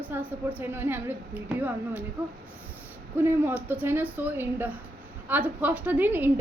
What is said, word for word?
साथ सपोर्ट छैन भने हामीले भिडियो हाल्नु भनेको कुनै महत्त्व छैन। सो इन्ड आज फर्स्ट दिन इन्ड